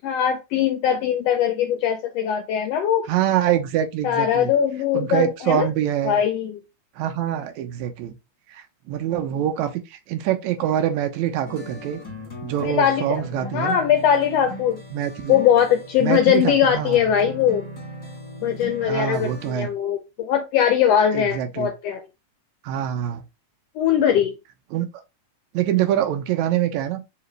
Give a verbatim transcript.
हाँ, तीन ता तीन ता करके कुछ ऐसा सिखाते हैं ना वो। हाँ एग्जैक्टली सारा एग्जैक्टली। तो दूर उनका एक तक है ना सॉन्ग भी है। भाई। हाँ हाँ एग्जैक्टली। मतलब वो काफी, इनफैक्ट एक और है मैथिली ठाकुर करके जो मिताली ठ- सॉन्ग्स गाती है। हाँ, मिताली ठाकुर। मैथिली वो बहुत अच्छे मैथिली भजन भी ठाकुर गाती है हाँ। भाई वो। भजन हाँ वगैरह वो तो करती है है। वो। बहुत प्यारी आवाज है, एग्जैक्टली बहुत प्यारी। हाँ हाँ। खून भरी। उन, लेकिन देखो ना उनके गाने में क्या है ना,